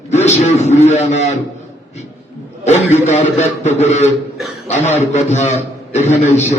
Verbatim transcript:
দেশে ফিরিয়ে আনার অঙ্গীকার ব্যক্ত করে আমার কথা এখানেই শেষ।